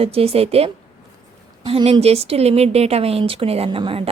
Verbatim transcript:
వచ్చేసి అయితే నేను జస్ట్ లిమిట్ డేటా వేయించుకునేది అన్నమాట.